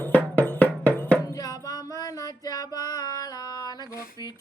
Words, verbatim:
पंजाबा मनाच्या बाळान गोपी